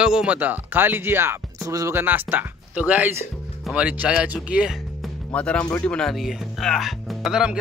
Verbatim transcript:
लोगों मत खा लीजिए आप सुबह सुबह का नाश्ता। तो गाइज हमारी चाय आ चुकी है, माताराम रोटी बना रही है। माताराम